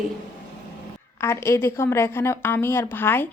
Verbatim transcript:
আর এই দেখো আমরা এখানে আমি আর ভাই